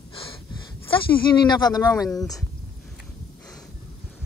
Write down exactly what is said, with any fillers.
It's actually heating up at the moment.